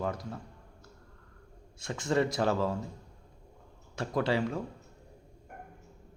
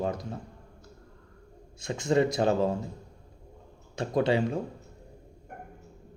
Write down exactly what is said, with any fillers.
వాడుతున్నా. Success rate చాలా బాగుంది. తక్కువ టైంలో